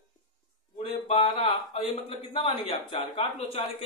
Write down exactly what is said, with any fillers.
गुणे बारह, और ये मतलब कितना मानेंगे आप, चार। काट लो, चार के